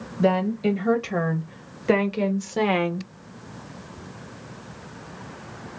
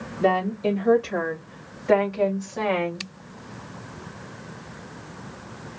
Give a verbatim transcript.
Then, in her turn, Thanken sang